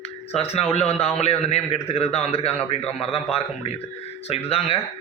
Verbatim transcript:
So Archana உள்ளே வந்து அவங்களே வந்து நேம் எடுத்துக்கிறது தான் வந்திருக்காங்க அப்படின்ற மாதிரி தான் பார்க்க முடியுது. ஸோ இதுதாங்க